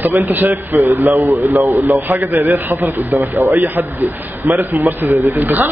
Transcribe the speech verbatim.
طب انت شايف لو لو لو حاجه زي ديت حصلت قدامك او اي حد مارس ممارسه زي ديت انت